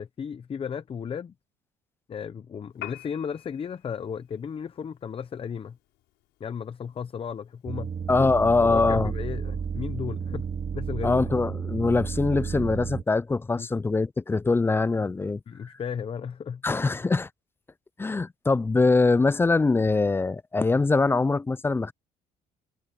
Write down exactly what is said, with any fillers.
في في بنات وولاد آه، بيبقوا لسه جايين مدرسة جديدة فجايبين اليونيفورم بتاع المدرسة القديمة، يعني المدرسة الخاصة بقى ولا الحكومة. اه الموضوع كان اه اه بيبقى ايه، مين دول؟ الناس اه الغريبة دي. انتوا انتوا لابسين لبس المدرسة بتاعتكم الخاصة، انتوا جايين تكرتوا لنا يعني ولا ايه؟ مش فاهم انا. طب آه، مثلا آه، ايام زمان عمرك مثلا ما